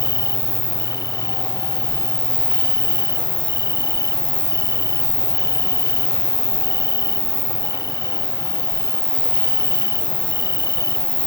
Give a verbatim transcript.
(no speech)